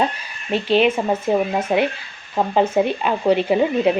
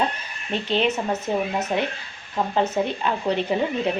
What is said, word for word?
మీకు ఏ సమస్య ఉన్నా సరే కంపల్సరీ ఆ కోరికలు నెరవేరుతాయి.